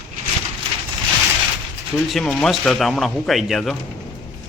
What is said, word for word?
તુલસીમાં મસ્ત હતા, હમણાં સુકાઈ ગયા તો